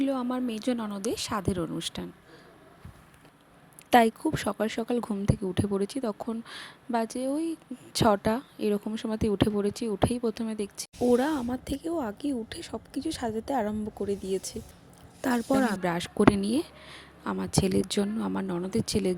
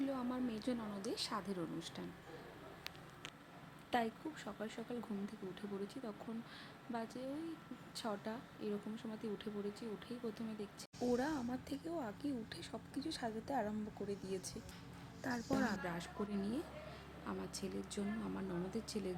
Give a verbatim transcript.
ছিল আমার মেজ ননদের স্বাদের অনুষ্ঠান, তাই খুব সকাল সকাল ঘুম থেকে উঠে পড়েছি। তখন বাজে ওই ছটা এরকম সময়তে উঠে পড়েছি। উঠেই প্রথমে দেখছি ওরা আমার থেকেও আগে উঠে সব কিছু সাজাতে আরম্ভ করে দিয়েছে। তারপর ব্রাশ করে নিয়ে আমার ছেলের জন্য, আমার ননদের ছেলের